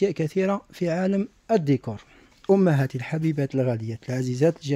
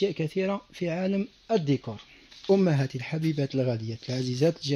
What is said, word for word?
أشياء كثيرة في عالم الديكور. أمهاتي الحبيبات الغاليات العزيزات.